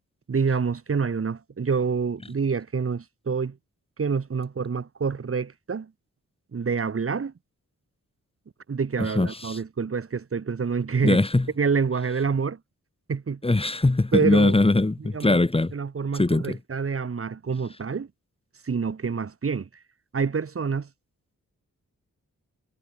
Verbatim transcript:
Digamos que no hay una, yo diría que no estoy, que no es una forma correcta de hablar, de que Ujú. hablar, no, disculpa, es que estoy pensando en que, en el lenguaje del amor, No, pero no, no. digamos Claro, que no es claro. una forma Sí, te entiendo. correcta de amar como tal, sino que más bien hay personas